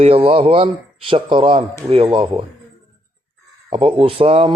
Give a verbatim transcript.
റളിയല്ലാഹു അൻഹു ഷഖറാൻ റളിയല്ലാഹു അൻഹു. അപ്പോൾ ഉസാമ